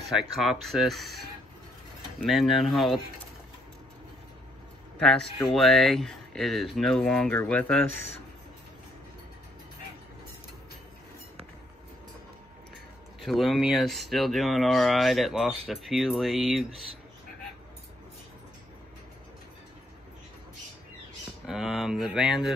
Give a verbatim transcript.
Psychopsis, Mendenhall passed away. It is no longer with us. Tolumia is still doing alright. It lost a few leaves. Um, the Vanda